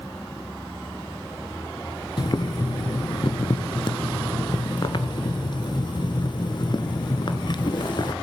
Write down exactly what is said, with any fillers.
(no speech)